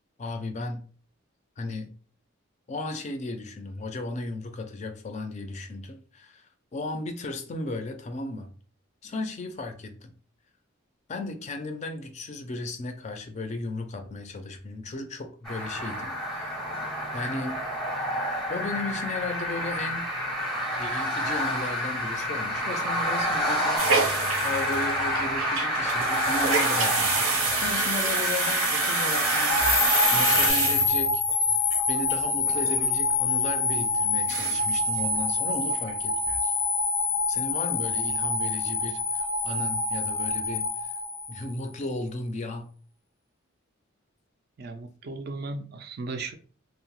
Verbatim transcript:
Abi ben hani o an şey diye düşündüm. Hoca bana yumruk atacak falan diye düşündüm. O an bir tırstım böyle, tamam mı? Sonra şeyi fark ettim. Ben de kendimden güçsüz birisine karşı böyle yumruk atmaya çalışmıyorum. Çocuk çok böyle şeydim. Yani o benim için herhalde böyle en eğitici anılardan birisi olmuş. Ve sonra resmen e, böyle öğretici kişilik bir yere bırakmıştım. Sonrasında böyle hem eğitim olarak hem neşelendirecek, beni daha mutlu edebilecek anılar biriktirmeye çalışmıştım ondan sonra onu fark ettim. Senin var mı böyle ilham verici bir anın ya da böyle bir mutlu olduğun bir an? Ya mutlu olduğum an aslında şu.